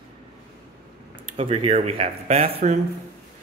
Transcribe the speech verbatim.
Over here we have the bathroom.